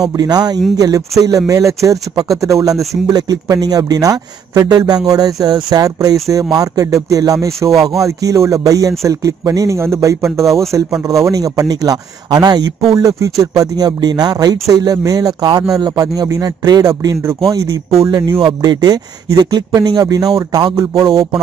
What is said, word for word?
அப்படின்னா இங்கே லெஃப்ட் சைடில் மேலே சர்ச் பக்கத்தில் உள்ள அந்த சிம்பிளை கிளிக் பண்ணிங்க அப்படின்னா ஃபெடரல் பேங்கோட ஷேர் ப்ரைஸு மார்க்கெட் டெப்த் எல்லாமே ஷோ ஆகும். அது கீழே உள்ள பை அண்ட் செல் கிளிக் பண்ணி நீங்கள் வந்து பை பண்ணுறதாவோ செல் பண்ணுறதாவோ நீங்கள் பண்ணிக்கலாம். ஆனால் இப்போ உள்ள ஃபியூச்சர் பார்த்தீங்க அப்படின்னா ரைட் சைடில் மேலே கார்னரில் பார்த்தீங்க அப்படின்னா ட்ரேட் அப்படின்னு இருக்கும். இது இப்போ உள்ள நியூ அப்டேட்டு. இதை கிளிக் பண்ணிங்க அப்படின்னா ஒரு டாகுல் போல் ஓப்பன்